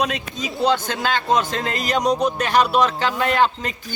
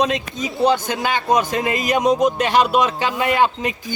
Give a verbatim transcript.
কি করছেন না করছেন এই আমাকে দেখার দরকার নাই। আপনি কি